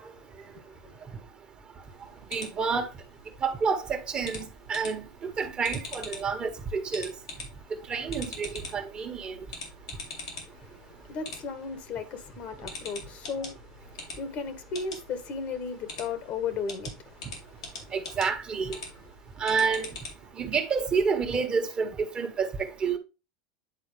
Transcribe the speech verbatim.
We walked a couple of sections and took a train for the longer stretches. The train is really convenient. That sounds like a smart approach. So you can experience the scenery without overdoing it. Exactly. And you get to see the villages from different perspectives.